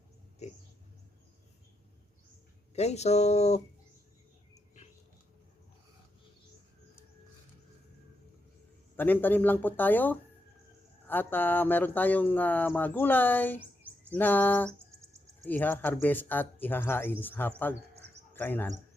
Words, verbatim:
Okay. Okay, so tanim-tanim lang po tayo at uh, meron tayong uh, mga gulay na iha-harvest at ihahain sa hapag kainan.